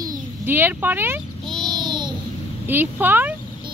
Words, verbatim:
D এর পরে E. E for